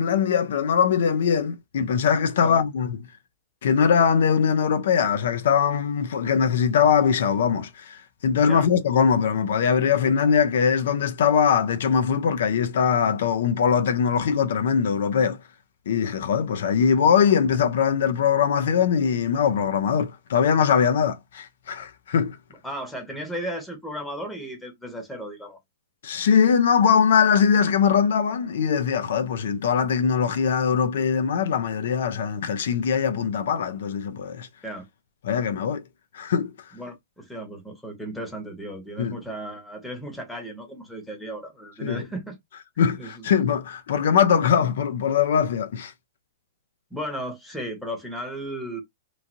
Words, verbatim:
Finlandia, pero no lo miré bien y pensaba que estaban, que no eran de Unión Europea, o sea, que estaban, fu- que necesitaba visado, vamos. Entonces me Ya. fui a Estocolmo, pero me podía haber ido a Finlandia, que es donde estaba. De hecho, me fui porque allí está todo un polo tecnológico tremendo, europeo. Y dije, joder, pues allí voy, empiezo a aprender programación y me hago programador. Todavía no sabía nada. Ah, o sea, tenías la idea de ser programador y de- desde cero, digamos. Sí, no, fue una de las ideas que me rondaban y decía, joder, pues si toda la tecnología europea y demás, la mayoría, o sea, en Helsinki hay a punta pala. Entonces dije, pues, Ya. vaya que me voy. Bueno, hostia, pues joder, qué interesante, tío. Tienes mucha, tienes mucha calle, ¿no? Como se dice aquí ahora. Tienes- Sí, es- sí, po- porque me ha tocado, por, por desgracia. Bueno, sí, pero al final